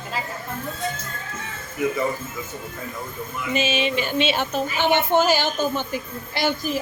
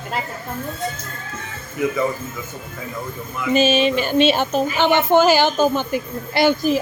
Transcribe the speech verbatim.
Nee, nee, auto, aber vorher Automatik, L G